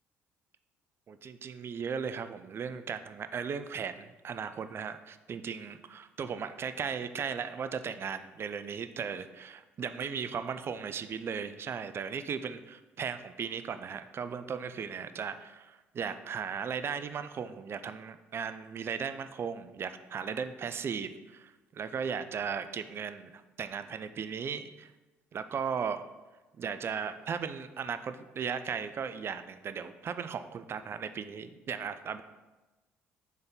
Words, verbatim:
โอ้จริงๆมีเยอะเลยครับผมเรื่องการทำงานเออเรื่องแผนอนาคตนะฮะจริงๆตัวผมอะใกล้ใกล้ใกล้แล้วว่าจะแต่งงานเร็วๆนี้แต่ยังไม่มีความมั่นคงในชีวิตเลยใช่แต่นี่คือเป็นแผนของปีนี้ก่อนนะฮะก็เบื้องต้นก็คือเนี่ยจะอยากหารายได้ที่มั่นคงผมอยากทำงานมีรายได้มั่นคงอยากหารายได้แพสซีฟแล้วก็อยากจะเก็บเงินแต่งงานภายในปีนี้แล้วก็ อยากจะถ้าเป็นอนาคตระยะไกลก็อีกอย่างหนึ่งแต่เดี๋ยวถ้าเป็นของคุณตั๊กนะในปีนี้อยากอัพ